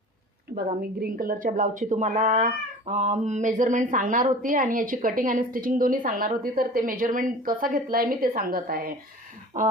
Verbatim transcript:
बघा मी ग्रीन कलरच्या ब्लाऊजची तुम्हाला मेजरमेंट सांगणार होती आणि याची कटिंग आणि स्टिचिंग दोन्ही सांगणार होती, तर ते मेजरमेंट कसं घेतलं आहे मी ते सांगत आहे.